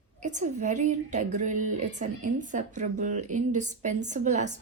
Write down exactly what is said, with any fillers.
It's a very integral, it's an inseparable, indispensable aspect